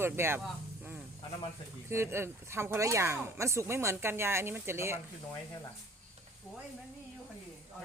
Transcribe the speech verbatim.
แบบน้ำมันคือทำคนละอย่างมันสุกไม่เหมือนกันยายอันนี้มันจะเละน้ำมันคือน้อยแค่ไหนโอ้ยมันนี่อยู่คนเดียว